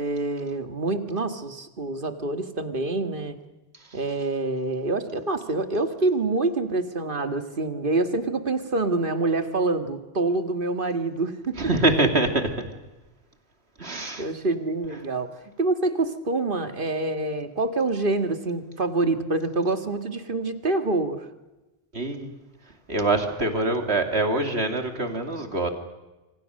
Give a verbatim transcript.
É, muito, nossa, os, os atores também, né? É, eu acho que, nossa, eu, eu fiquei muito impressionada, assim. E aí eu sempre fico pensando, né? A mulher falando, o tolo do meu marido. Eu achei bem legal. E você costuma, é, qual que é o gênero, assim, favorito? Por exemplo, eu gosto muito de filme de terror. E eu acho que terror é, o- é, é o gênero que eu menos gosto.